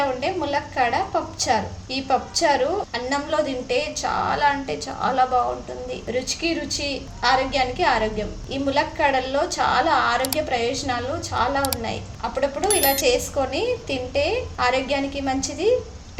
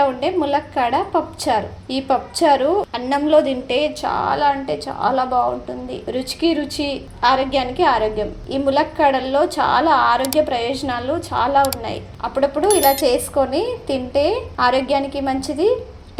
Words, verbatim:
ఉండే ములక్కాడ పప్పుచారు. ఈ పప్పుచారు అన్నంలో తింటే చాలా అంటే చాలా బాగుంటుంది. రుచికి రుచి, ఆరోగ్యానికి ఆరోగ్యం. ఈ ములక్కాడల్లో చాలా ఆరోగ్య ప్రయోజనాలు చాలా ఉన్నాయి. అప్పుడప్పుడు ఇలా చేసుకొని తింటే ఆరోగ్యానికి మంచిది,